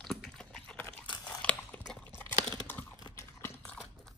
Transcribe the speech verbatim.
(no speech)